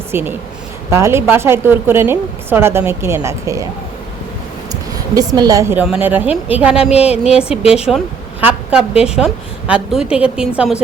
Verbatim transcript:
চিনি, তাহলেই বাসায় তৈরি করে নিন, চড়া দামে কিনে না খেয়ে। বিসমিল্লাহির রহমানির রহিম। এখানে আমি নিয়েছি বেসন, হাফ কাপ বেসন আর দুই থেকে তিন চামচ